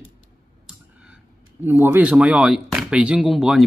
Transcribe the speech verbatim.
我为什么要北京公博？你